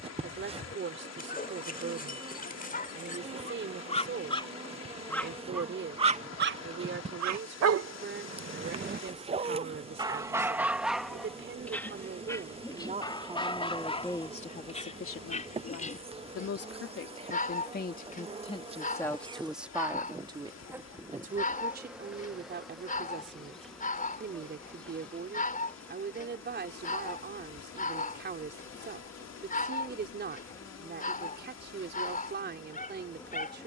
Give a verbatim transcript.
Because less force to support the burden. And it is the same with the soul. And so it is. That we are to raise her firm and run against the power of this opposite. Depend upon your will, not upon the number of days to have a sufficient length of life. The most perfect have been fain to content themselves to aspire unto it, and to approach it only without ever possessing it. Any that could be avoided, I would then advise to borrow arms, even if cowardice itself. But seeing it is not, and that it will catch you as well flying and playing the prey